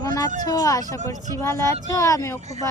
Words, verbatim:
কেমন আছো? আশা করছি ভালো আছো। আমিও খুব